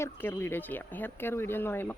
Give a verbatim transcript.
Hair care video ചെയ്യാം. Hair care video എന്ന് പറയുമ്പോൾ